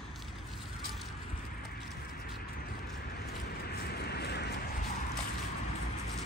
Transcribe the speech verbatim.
(no speech)